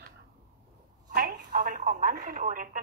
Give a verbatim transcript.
Hei og velkommen til Ordet